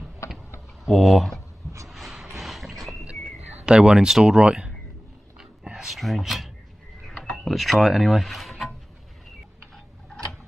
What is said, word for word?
or they weren't installed right. Yeah, strange. Well, let's try it anyway.